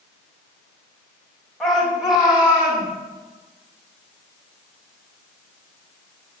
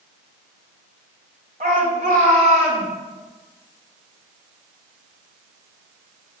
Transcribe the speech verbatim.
(no speech)